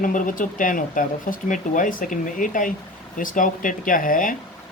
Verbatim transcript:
number बच्चों ten होता है, तो फर्स्ट में टू आई, सेकंड में एट आई, तो इसका ऑक्टेट क्या है